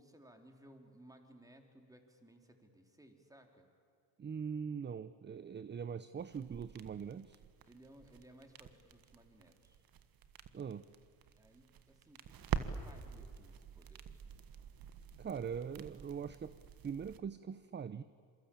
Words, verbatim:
sei lá, nível Magneto do X-Men setenta e seis, saca? Hum, não. Ele é mais forte do que os outros Magnetos? Ele é, um, ele é mais forte do que os outros Magnetos. Ah. Aí, assim, o que você faria com esse poder? Cara, eu acho que a primeira coisa que eu faria